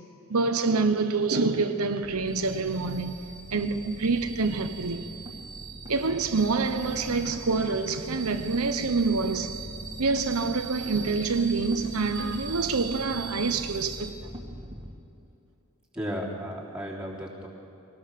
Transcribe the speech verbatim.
Birds remember those who give them grains every morning and greet them happily. Even small animals like squirrels can recognize human voice. We are surrounded by intelligent beings and we must open our eyes to respect them. Yeah, uh, I love that.